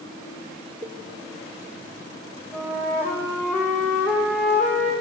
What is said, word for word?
(no speech)